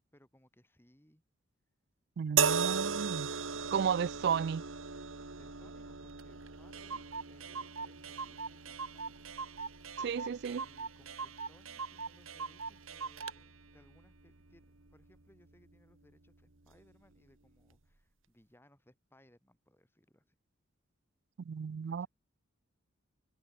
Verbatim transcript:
pero como que sí. Mm, como de Sony. De Sony no, porque Max eh, es Nvidia. Sí, sí, sí. Y como que Sony tiene los derechos de, de algunas que tiene, por ejemplo, yo sé que tiene los derechos de Spider-Man y de como villanos de Spider-Man, puedo decirlo así.